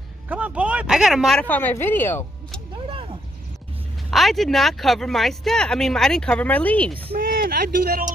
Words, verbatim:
Come on, boy. I gotta modify my video. Put some dirt on them. I did not cover my stem. I mean, I didn't cover my leaves. Man, I do that all